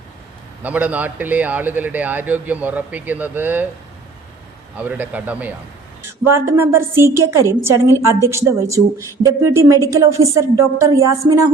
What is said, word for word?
നമ്മുടെ നാട്ടിലെ ആളുകളുടെ ആരോഗ്യം ഉറപ്പിക്കുന്നത് അവരുടെ കടമയാണ്. Ward member C K Kareem ചടങ്ങിൽ അധ്യക്ഷത വഹിച്ചു. Deputy medical officer doctor യാസ്മിന